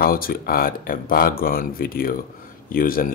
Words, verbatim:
how to add a background video using